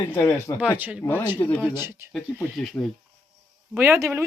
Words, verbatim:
Інтересно. Бачать, бачать, бачать. Такі потішні. Бо я дивлюсь.